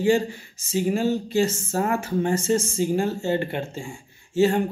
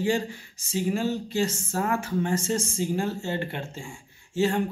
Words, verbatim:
Signal के साथ message signal add करते हैं। ये हमको